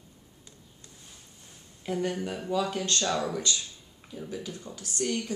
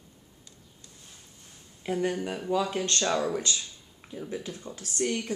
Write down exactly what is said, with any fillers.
And then the walk-in shower, which get a bit difficult to see because